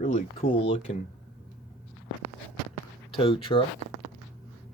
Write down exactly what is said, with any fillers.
Really cool looking tow truck.